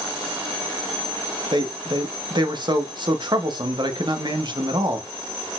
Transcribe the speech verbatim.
They, they, they were so, so troublesome that I could not manage them at all.